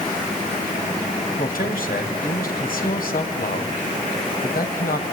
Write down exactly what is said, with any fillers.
Voltaire said, "We must conceal self-love, but that cannot